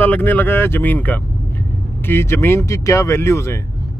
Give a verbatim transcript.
लगने लगा है जमीन का कि जमीन की क्या वैल्यूज हैं।